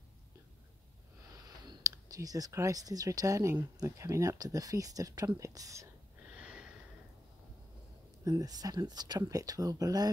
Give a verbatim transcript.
Jesus Christ is returning. We're coming up to the Feast of Trumpets. And the seventh trumpet will blow.